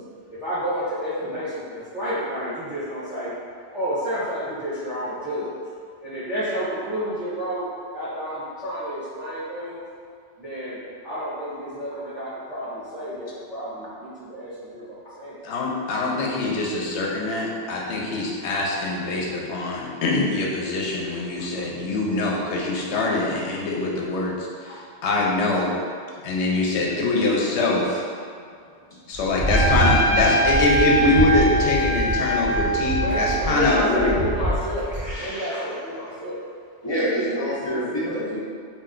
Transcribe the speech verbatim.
If I go into explanation and explain it right, you just gonna say, oh, it sounds like you're just your own judge. And if that's your conclusion, bro, after I'm trying to explain things, then I don't think there's nothing that I can probably say that could probably get you to actually do what I'm saying. I don't, I don't think he's just asserting that. I think he's asking based upon your position when you said you know, because you started and ended with the words, I know, and then you said through yourself. So like that's kind of, that's, if, if we were to take an internal critique, that's kind of, yeah, because you don't feel feeling.